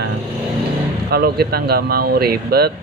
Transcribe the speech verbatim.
Nah, kalau kita nggak mau ribet,